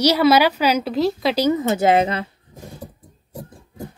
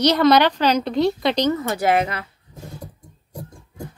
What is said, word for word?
ये हमारा फ्रंट भी कटिंग हो जाएगा।